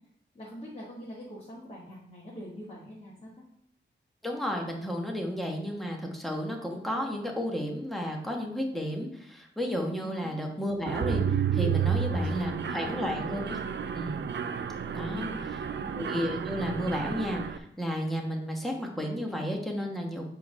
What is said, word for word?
Là không biết là có nghĩa là cái cuộc sống của bạn hàng ngày nó đều như vậy hay là sao ta? Đúng rồi, bình thường nó đều như vậy nhưng mà thực sự nó cũng có những cái ưu điểm và có những khuyết điểm. Ví dụ như là đợt mưa bão đi, thì mình nói với bạn là hoảng loạn luôn á. Ừm. Đó, thì như là mưa bão nha, là nhà mình mà sát mặt biển như vậy á, cho nên là nhiều